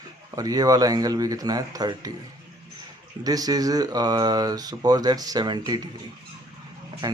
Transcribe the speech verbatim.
और ये वाला एंगल भी कितना है thirty. This is suppose that seventy degree.